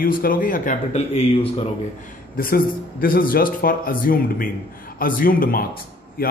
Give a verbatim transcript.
Use करोगे या capital A use करोगे. This is this is just for assumed mean, assumed marks.